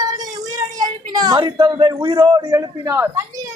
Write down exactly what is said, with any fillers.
மரித்தவர்களை உயிரோடு எழுப்பினார்.